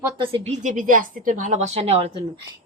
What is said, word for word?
পড়তেছে ভিজে ভিজে আসছে তোর ভালোবাসা নেওয়ার জন্য।